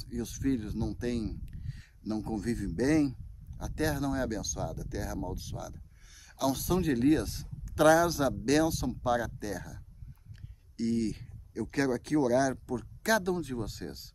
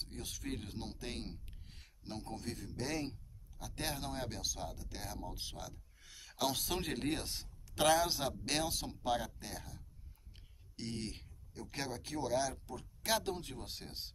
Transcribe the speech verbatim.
e os filhos não têm, não convivem bem, a terra não é abençoada, a terra é amaldiçoada. A unção de Elias traz a bênção para a terra. E eu quero aqui orar por cada um de vocês,